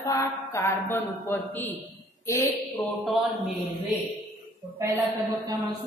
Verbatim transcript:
Carbon ઉપરથી એક proton મેળવે. તો પહેલા તબક્કામાં